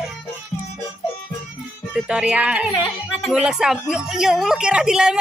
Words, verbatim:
Tutorial ngulek sampai ya Allah kira dilama